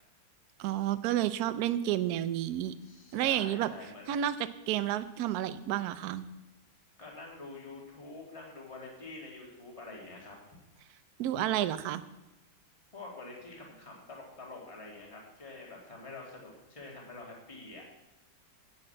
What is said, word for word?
อ๋อก็เลยชอบเล่นเกมแนวนี้แล้วอย่างนี้แบบใช่มันถ้านอกจากเกมแล้วทำอะไรอีกบ้างอะคะก็นั่งดู ยูทูบ นั่งดูวาไรตี้ใน ยูทูบ อะไรอย่างเงี้ยครับดูอะไรเหรอคะพวกวาไรตี้ขำๆตลกตลกอะไรอย่างเงี้ยครับช่วยแบบทำให้เราสนุกช่วยทำให้เราแฮปปี้อ่ะ